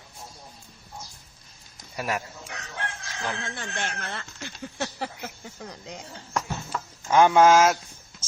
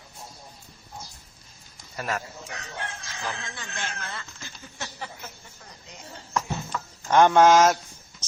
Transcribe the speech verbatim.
ถนัดถนัดแดกมาละถนัดแดกอ่ามา